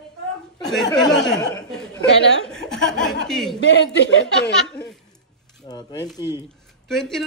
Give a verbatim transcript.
twenty lang eh. Kaya na? twenty. twenty. Oh, twenty. twenty